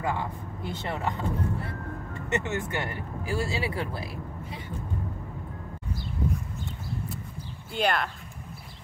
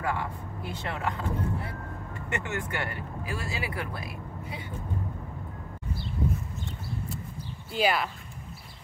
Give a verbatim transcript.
off. He showed off. It was good. It was in a good way. Yeah.